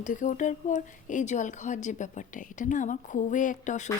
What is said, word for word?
থেকে ওঠার পর এই জল খাওয়ার যে ব্যাপারটা, এটা না আমার খুবই একটা অস্বস্তি